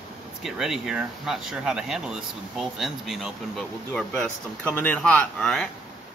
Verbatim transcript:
let's get ready here. I'm not sure how to handle this with both ends being open, but we'll do our best. I'm coming in hot, all right?